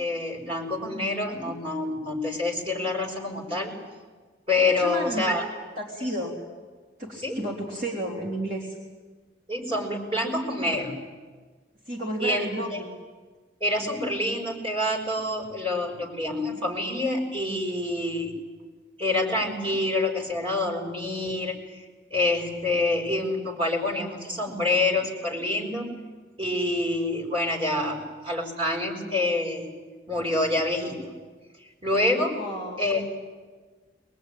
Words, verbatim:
eh, blanco con negro, no, no, no te sé decir la raza como tal, Se pero, o llaman sea, taxido, tux- sí, tipo tuxedo en inglés. sí, son bl- blancos con negro. Sí, como si Y fuera el entonces smoking. era súper lindo este gato, lo, lo criamos en familia y era tranquilo, lo que hacía era dormir, este, y mi papá le ponía muchos sombreros, súper lindo, y bueno, ya a los años eh, murió ya viejito. Luego, Oh, eh,